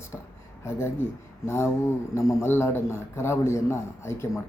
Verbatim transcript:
ಕಷ್ಟ. ಹಾಗಾಗಿ ನಾವು ನಮ್ಮ ಮಲೆನಾಡನ್ನು, ಕರಾವಳಿಯನ್ನು ಆಯ್ಕೆ ಮಾಡ್ತೀವಿ.